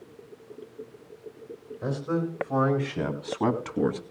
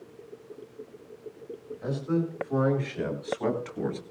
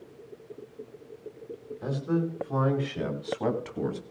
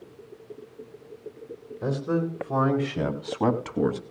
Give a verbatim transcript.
As the flying ship swept towards